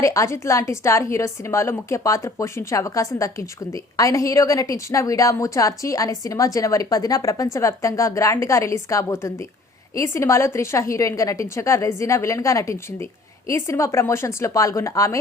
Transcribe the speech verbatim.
అజిత్ లాంటి star hero సినిమాలో ముఖ్య పాత్ర పోషించే అవకాశం దక్కించుకుంది. ఆయన హీరోగా నటించిన విడాము చార్చి అనే సినిమా జనవరి పదిన ప్రపంచవ్యాప్తంగా గ్రాండ్ గా రిలీజ్ కాబోతుంది. ఈ సినిమాలో త్రిష హీరోయిన్ గా నటించగా రెజినా విలన్ గా నటించింది. ఈ సినిమా ప్రమోషన్స్ లో పాల్గొన్న ఆమె